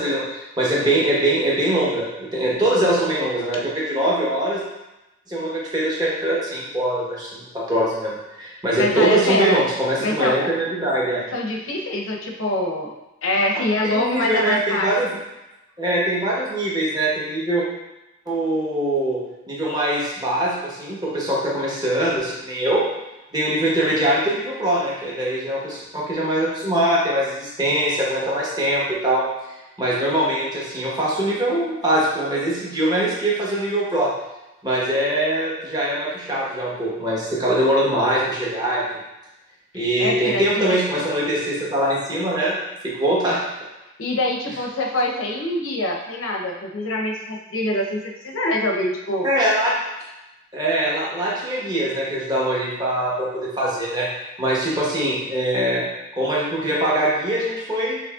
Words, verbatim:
mas é bem, é bem, é bem longa. É, todas elas são bem longas, né? Tem uma de nove horas, tem uma que fez, acho que é cinco horas, acho que quatro horas mesmo. Mas é, todas são bem longas, começa com uma eternidade. É. São difíceis, ou tipo, é assim, é longo, mas é mais fácil. É, tem vários níveis, né? Tem nível, o nível mais básico, assim, para o pessoal que está começando, assim, nem eu. Tem o nível intermediário e tem o nível pro, né? Que daí já é o pessoal que já é mais acostumado, tem mais resistência, aguenta mais tempo e tal. Mas normalmente, assim, eu faço o nível básico, mas esse dia eu me arrisquei fazer o nível pro. Mas é, já é mais chato já um pouco, mas você acaba demorando mais para chegar. E, e é, tem tempo também, começa a anoitecer, você tá lá em cima, né? Tem que voltar. E daí, tipo, você foi sem guia, sem nada, porque geralmente essas trilhas assim, você precisa, né, de alguém, tipo... É, lá, é, lá, lá tinha guias, né, que ajudavam a gente pra, pra poder fazer, né? Mas, tipo assim, é, como a gente não queria pagar guia, a gente foi